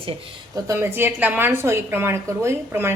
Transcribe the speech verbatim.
છે, તો તમે જેટલા માણસો એ પ્રમાણે કરવો એ પ્રમાણે